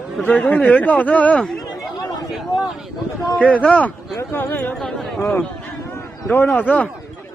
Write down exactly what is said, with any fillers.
这公里搞这呀？给他？嗯，rồi nào chưa?